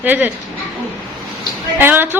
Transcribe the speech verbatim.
এই যে এবার